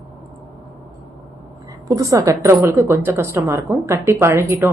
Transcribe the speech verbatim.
புதுசாக கட்டுறவங்களுக்கு கொஞ்சம் கஷ்டமாக இருக்கும். கட்டி பழகிட்டோம்